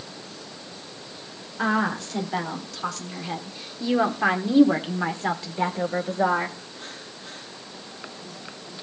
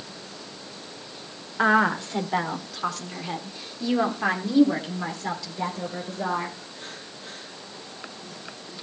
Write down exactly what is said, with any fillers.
"Ah," said Belle, tossing her head, "you won't find me working myself to death over a bazaar."